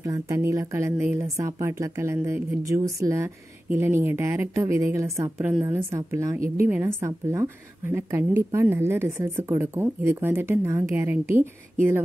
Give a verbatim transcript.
தண்ணியில் கலந்து இல்லை சாப்பாட்டில் கலந்து இல்லை ஜூஸில் இல்லை நீங்கள் டைரெக்டாக விதைகளை சாப்பிட்றதாலும் சாப்பிட்லாம், எப்படி வேணால் சாப்பிட்லாம். ஆனால் கண்டிப்பாக நல்ல ரிசல்ட்ஸ் கொடுக்கும். இதுக்கு வந்துட்டு நான் கேரண்டி. இதில்